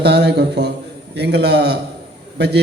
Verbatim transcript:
Tare ko po, Engla baje